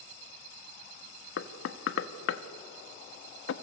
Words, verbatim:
(no speech)